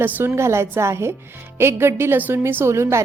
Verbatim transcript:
लसूण घालायचा आहे. एक गड्डी लसूण मी सोलून